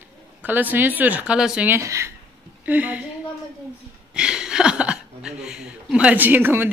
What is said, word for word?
Color swing sur, color swing. Majin kamu